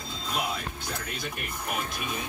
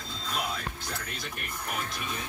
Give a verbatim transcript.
Live Saturdays at eight on T N.